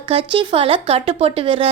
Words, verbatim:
கர்ச்சீஃபால கட்டு போட்டு விடுறாரு.